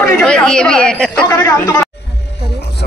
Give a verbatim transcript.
ये भी है।